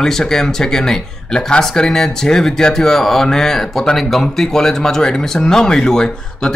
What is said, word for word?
મળી શકે એમ છે કે નહીં. એટલે ખાસ કરીને જે વિદ્યાર્થીઓને પોતાની ગમતી કોલેજમાં જો એડમિશન ન મળ્યું હોય તો